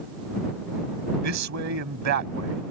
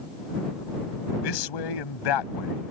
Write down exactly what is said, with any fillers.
this way and that way.